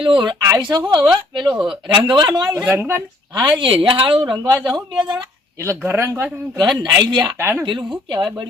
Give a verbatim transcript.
પેલું આવી શકું હવે પેલું રંગવાનું આવી રંગવાનું હા એ હાળું રંગવા જવું બે જણા એટલે ઘર રંગવા ઘર નાઈ લ્યા પેલું શું કેવાય બળી